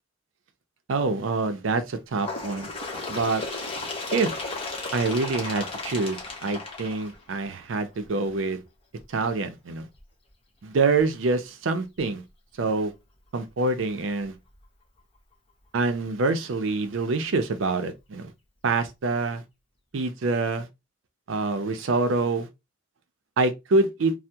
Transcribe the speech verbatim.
Oh, uh, that's a tough one. But if I really had to choose, I think I had to go with Italian, you know. There's just something so comforting and universally delicious about it, you know. Pasta, pizza, uh, risotto. I could eat